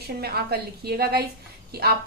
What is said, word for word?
में आकर लिखिएगा गाइस कि आप